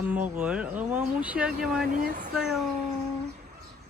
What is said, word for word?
밥먹을 어마무시하게 많이 했어요.